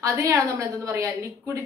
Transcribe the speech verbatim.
അതിനെയാണ് നമ്മൾ എന്തെന്ന് പറയാ ലിക്വിഡ്